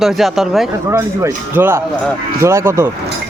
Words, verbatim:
হয়েছে আতর ভাই? জোড়া নিচ্ছি ভাই। জোড়া জোড়ায় কত?